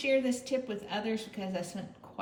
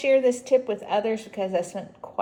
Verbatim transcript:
share this tip with others because I spent quite